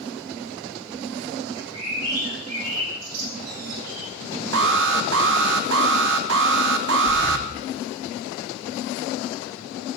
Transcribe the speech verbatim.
(no speech)